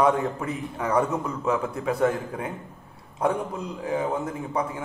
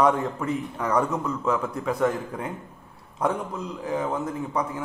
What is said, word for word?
யார் எப்படி அருகம்புல் பற்றி பேச இருக்கிறேன். அருகம்புல் வந்து நீங்கள் பார்த்தீங்கன்னா